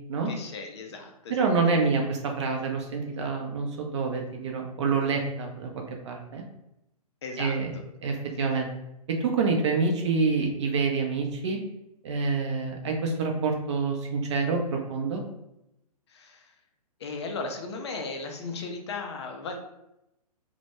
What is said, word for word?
no, Che scegli, esatto, però non è esattamente. mia questa frase, l'ho sentita non so dove ti dirò, o l'ho letta da qualche parte, e Esatto. effettivamente. E tu con i tuoi amici, i veri amici, ehm, hai questo rapporto sincero, profondo? E allora secondo me la sincerità va